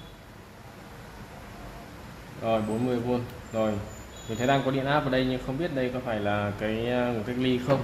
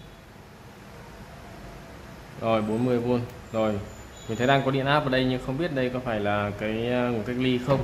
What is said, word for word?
Rồi bốn mươi vôn. Rồi mình thấy đang có điện áp ở đây nhưng không biết đây có phải là cái nguồn cách ly không.